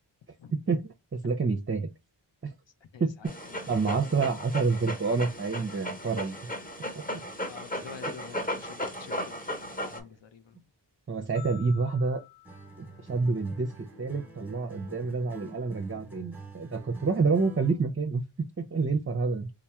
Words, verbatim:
بس ده كان يستاهل. يستحق. اما عصر عصر البرتقال في عيد فرج. اه كان واحد منهم شد التيشيرت بتاع رامي تقريبا. هو ساعتها بإيد واحدة شده من الديسك التالت، طلعه قدام، رزعه بالقلم، رجعه تاني. طب كنت روح اضربه وخليه في مكانه. ليه الفرهدة دي؟